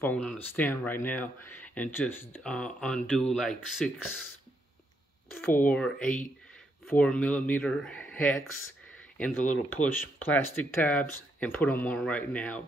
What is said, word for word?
phone on the stand right now and just uh, undo like six, four, eight, four millimeter hex in the little push plastic tabs and put them on right now.